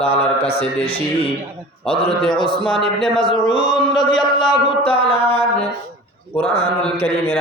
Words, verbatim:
তাআলার কাছে বেশি। হযরতে ওসমান ইবনে মাযউন রাদিয়াল্লাহু তাআলা কোরআনুল কারীমের